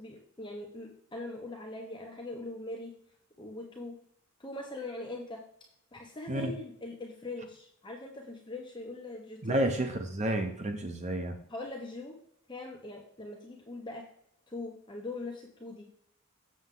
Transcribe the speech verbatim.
يعني انا لما اقول عليا انا حاجه يقولوا ماري وتو تو مثلا يعني انت، بحسها زي امم ال- الفرنش. عارف انت في الفرنش يقول لا يا جوتي. شيخ، ازاي فرنش ازاي يعني؟ هقول لك جو كام يعني لما تيجي تقول بقى تو، عندهم نفس التو دي.